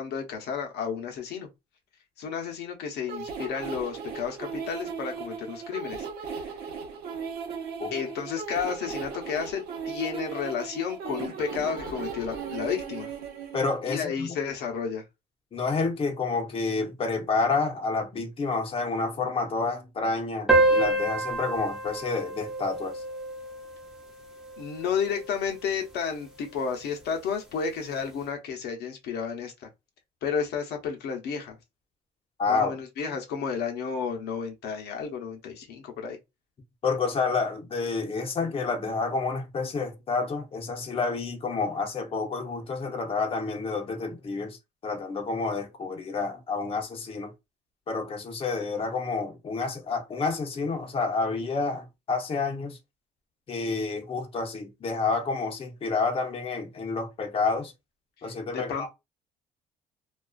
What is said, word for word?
de cazar a un asesino. Es un asesino que se inspira en los pecados capitales para cometer los crímenes. Entonces cada asesinato que hace tiene relación con un pecado que cometió la, la víctima. Pero y ahí se desarrolla. No es el que como que prepara a las víctimas, o sea, en una forma toda extraña y las deja siempre como especie de, de estatuas. No directamente tan tipo así estatuas, puede que sea alguna que se haya inspirado en esta. Pero esta, esta película es vieja. Ah, más o menos vieja, es como del año noventa y algo, noventa y cinco, por ahí. Porque, o sea, la, de esa que las dejaba como una especie de estatua, esa sí la vi como hace poco y justo se trataba también de dos detectives tratando como de descubrir a, a un asesino. Pero ¿qué sucede? Era como un, ase, un asesino, o sea, había hace años que justo así, dejaba como, se inspiraba también en, en los pecados, los siete pecados.